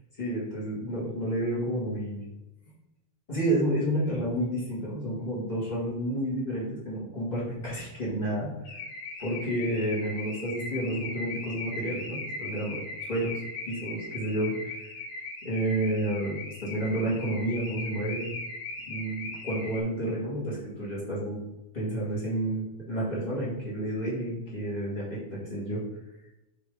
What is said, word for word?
Sí, entonces no, no le veo como muy... Sí, es, es una carrera muy distinta, ¿no? Son como dos ramas muy diferentes que no comparten casi que nada, porque en el uno estás estudiando simplemente cosas materiales, ¿no? Estás mirando suelos, pisos, qué sé yo, eh, estás mirando la economía, cómo se mueve, mm, cuánto vale un terreno, mientras que tú ya estás en- pensando es en la persona, en qué le duele, en qué le afecta, qué sé yo.